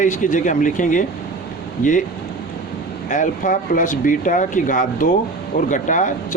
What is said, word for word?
इसकी जगह हम लिखेंगे ये अल्फा प्लस बीटा की घात दो और घटा